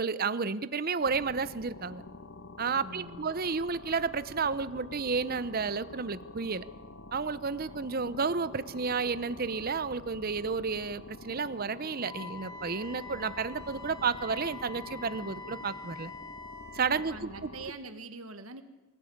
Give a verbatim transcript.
அவங்க ரெண்டு பேருமே ஒரே மாரி தான் செஞ்சிருக்காங்க. ஆ அப்டின்னும்போது இவங்களுக்கு இல்லாத பிரச்சனை அவங்களுக்கு மட்டும் ஏன்னு அந்த அளவுக்கு நம்மளுக்கு புரியல. அவங்களுக்கு வந்து கொஞ்சம் கௌரவ பிரச்சனையா என்னன்னு தெரியல. அவங்களுக்கு வந்து ஏதோ ஒரு பிரச்சனையில அவங்க வரவே இல்ல. என்ன என்ன நான் பிறந்தபோது கூட பார்க்க வரல. என் தங்கச்சியும் பிறந்தபோது கூட பார்க்க வரல. சடங்குக்கு அப்ப அந்த கூப்ட்டு அத்தையே அந்த வீடியோல தான்